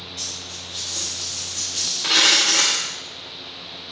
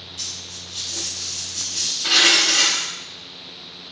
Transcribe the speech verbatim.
(no speech)